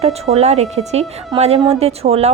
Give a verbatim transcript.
ছোলা রেখেছি, মাঝে মধ্যে ছোলা